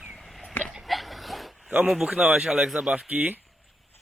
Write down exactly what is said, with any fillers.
Komu buchnąłeś, Alek, zabawki?